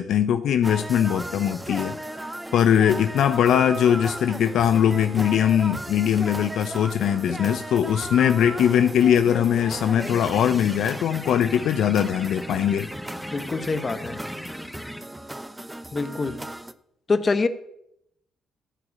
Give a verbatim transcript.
हैं, क्योंकि इन्वेस्टमेंट बहुत कम होती है। पर इतना बड़ा जो जिस तरीके का हम लोग एक मीडियम मीडियम लेवल का सोच रहे हैं बिजनेस, तो उसमें ब्रेक इवन के लिए अगर हमें समय थोड़ा और मिल जाए तो हम क्वालिटी पे ज़्यादा ध्यान दे पाएंगे। बिल्कुल सही बात है, बिल्कुल। तो चलिए